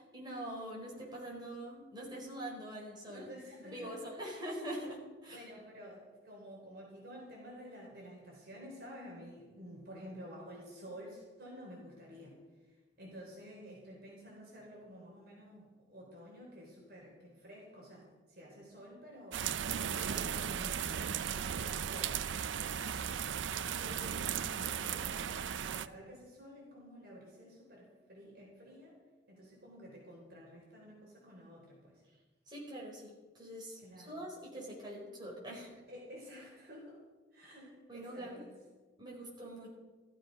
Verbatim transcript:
y no, no esté pasando, no esté sudando al No te sol sientes vivo. So- solo. Bueno, pero como, como aquí con el tema de, la- de las estaciones, ¿sabes? A mí, mm, por ejemplo, bajo el sol no me gustaría. Entonces estoy pensando hacerlo como más o menos otoño, que es súper, que es fresco, o sea, se hace sol, pero a pesar que ese sol es como la brisa es súper fría, es fría, entonces como que te contrarresta una cosa con la otra, pues. Sí, claro, sí. Entonces, Claro. sudas y te seca el sudor. E- exacto, Bueno, exacto. Gaby, me gustó mucho